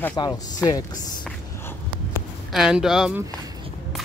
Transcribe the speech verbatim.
That's out of six. And um